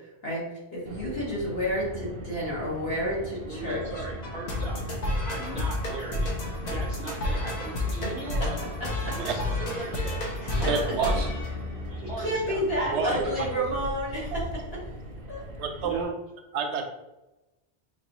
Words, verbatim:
right? If you could just wear it to dinner or wear it to Well, no, church. sorry, hard stop. I'm not wearing it. That's not gonna happen to anyone. This is the idea. Awesome. It can't be that Well, ugly, Ramon. But, um, I've got